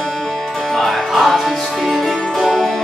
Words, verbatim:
My heart is feeling warm.